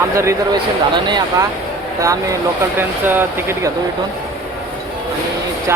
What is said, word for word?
आमचं रिझर्वेशन झालं नाही आता, तर आम्ही लोकल ट्रेनचं तिकीट घेतो इथून आणि